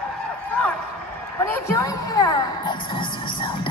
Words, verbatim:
What are you doing here? Access yourself.